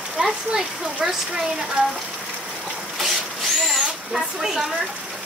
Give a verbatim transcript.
That's like the worst strain of, you know, this summer.